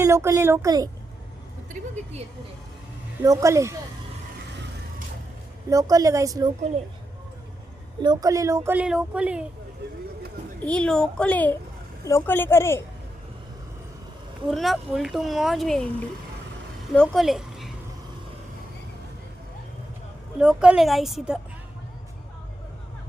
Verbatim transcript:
local आहे local आहे कुत्री बघितली आहे लोकल आहे लोकल आहे गाइस लोकल आहे लोकल आहे लोकल आहे लोकल आहे ही लोकल आहे लोकल आहे करे पूर्ण उलटू मौज वेंडी लोकल आहे लोकल आहे गाइस इथं